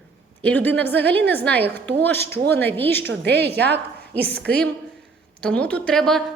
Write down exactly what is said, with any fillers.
І людина взагалі не знає, хто, що, навіщо, де, як і з ким. Тому тут треба